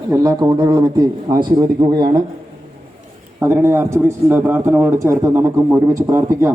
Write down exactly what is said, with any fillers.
എല്ലാ കൗണ്ടറുകളും എത്തി ആശീർവദിക്കുകയാണ്. അതിനിടെ ആർച്ച് പ്രീസ്റ്റിന്റെ പ്രാർത്ഥനയോട് ചേർത്ത് നമുക്കും ഒരുമിച്ച് പ്രാർത്ഥിക്കാം.